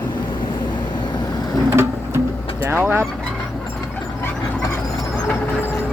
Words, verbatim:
แจ๋วครับ